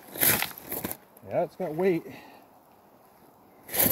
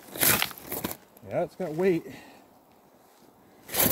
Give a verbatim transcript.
Yeah, it's got weight.